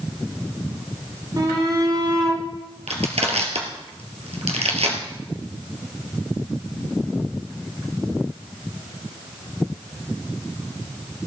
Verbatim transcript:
(no speech)